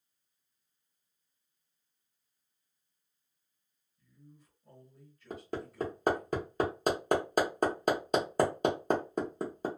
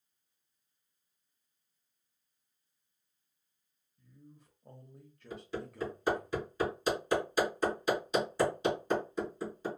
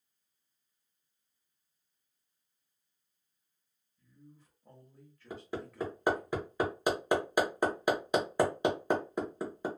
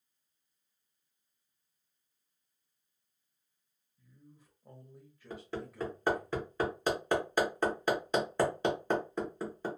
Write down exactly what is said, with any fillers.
You've only just begun.